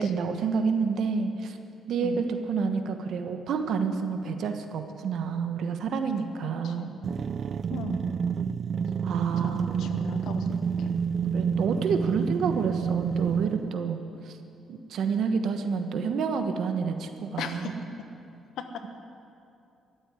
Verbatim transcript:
된다고 생각했는데 네 얘기를 음. 듣고 나니까 그래 오판 가능성을 배제할 수가 없구나. 우리가 그치. 사람이니까. 음. 맞아. 그거 아, 중요하다고 생각해. 그래. 또 어떻게 그런 생각을 했어? 또 의외로 또 잔인하기도 하지만 또 현명하기도 하네, 내 친구가.